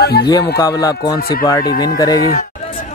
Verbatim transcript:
ये मुकाबला कौन सी पार्टी विन करेगी?